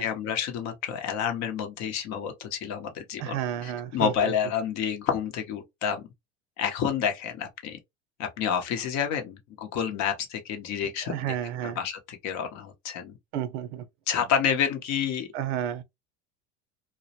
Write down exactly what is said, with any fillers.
আমরা শুধুমাত্র অ্যালার্মের মধ্যেই সীমাবদ্ধ ছিল আমাদের জীবন। হ্যাঁ, হ্যাঁ। মোবাইলে অ্যালার্ম দিয়ে ঘুম থেকে উঠতাম। এখন দেখেন আপনি, আপনি অফিসে যাবেন, Google Maps থেকে ডিরেকশন হ্যাঁ, দেখে আপনার হ্যাঁ। বাসা থেকে রওনা হচ্ছেন। হু, হু, হু। ছাতা নেবেন কি হ্যাঁ।